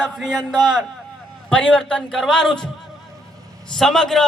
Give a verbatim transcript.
ની અંદર પરિવર્તન કરવાનું છે સમગ્ર